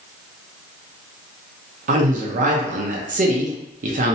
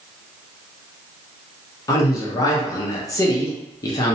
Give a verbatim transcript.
On his arrival in that city, he found